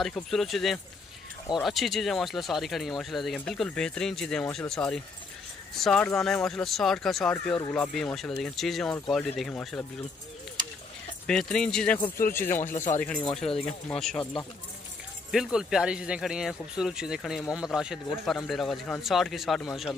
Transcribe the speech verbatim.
सारी खूबसूरत चीज़ें और अच्छी चीज़ें माशाल्लाह सारी खड़ी हैं माशाल्लाह। देखें बिल्कुल बेहतरीन चीज़ें हैं माशाल्लाह सारी। साठ दाना है माशाल्लाह, साठ का साठ पे और गुलाबी है माशाल्लाह। देखें चीज़ें और क्वालिटी देखें माशाल्लाह, बिल्कुल बेहतरीन चीज़ें खूबसूरत चीज़ें माशाल्लाह सारी खड़ी हैं माशाल्लाह। देखें माशाल्लाह बिल्कुल प्यारी चीज़ें खड़ी हैं, खूबसूरत चीज़ें खड़ी हैं। मोहम्मद राशिद गोट फार्म डेरा गाजी खान, साठ की साठ माशाल्लाह।